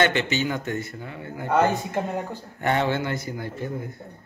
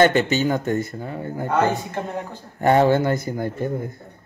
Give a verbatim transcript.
de pepino te dice, ¿no? no Ahí sí cambia la cosa. Ah, bueno, ahí sí no hay pedo.